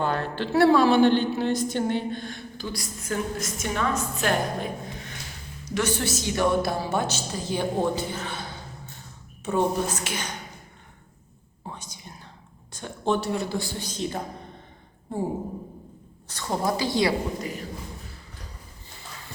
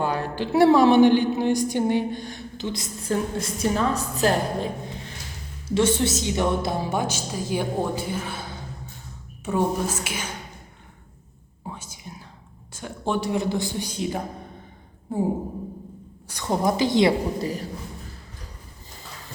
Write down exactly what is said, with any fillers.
Тут нема монолітної стіни, тут стіна з цегли. До сусіда отам, бачите, є отвір, проблиски. Ось він. Це отвір до сусіда. Ну, сховати є куди.